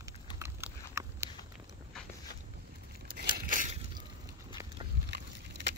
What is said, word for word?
(no speech)